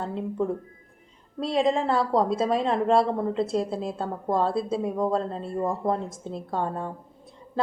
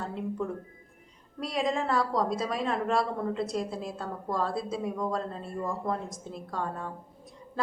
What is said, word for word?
మన్నింపుడు. మీ ఎడల నాకు అమితమైన అనురాగమునుట చేతనే తమకు ఆతిథ్యం ఇవ్వవలననియు ఆహ్వానించితిని కానా.